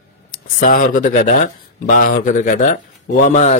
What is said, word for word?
সা হরকতের কায়দা, বা হরকতের কায়দা, ওয়ামা